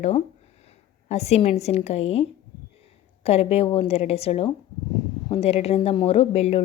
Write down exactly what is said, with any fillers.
ಹಸಿಮೆಣಸಿನಕಾಯಿ, ಕರಿಬೇವು ಒಂದೆರಡು ಎಸಳು, ಒಂದೆರಡರಿಂದ ಮೂರು ಬೆಳ್ಳುಳ್ಳಿ,